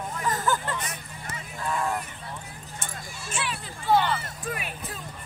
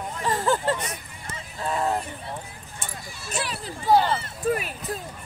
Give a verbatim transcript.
Cannonball! Three, two,